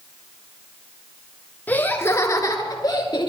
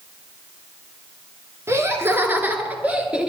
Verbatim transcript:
(no speech)